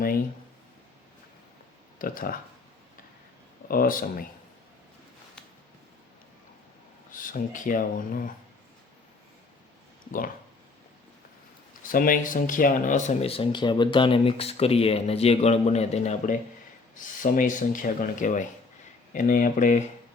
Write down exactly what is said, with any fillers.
તથા અસમય સંખ્યાઓનો ગણ. સમય સંખ્યા અને અસમય સંખ્યા બધાને મિક્સ કરીએ અને જે ગણ બને તેને આપણે સમય સંખ્યા ગણ કહેવાય. એને આપણે